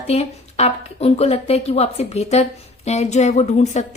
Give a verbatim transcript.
हैं, आप उनको लगता है कि वो आपसे बेहतर जो है वो ढूंढ सकते